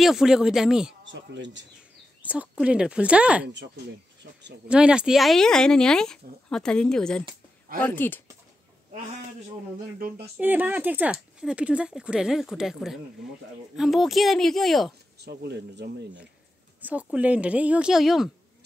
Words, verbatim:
यो फुलेको फेरि दामी सकुलेन्ट सकुलेन्टहरु फुल्छ जहिले अस्ति आए आएन नि है अत्तालिन्थ्यो हो झन् अर्किड ए मा टेक्छ यता पिट्नु त खुट्टा हेर्नु खुट्टा खुट्टा आम्बो के दामी यो के हो यो सकुलेन्ट जम्मै हैन सकुलेन्ट रे यो के हो यो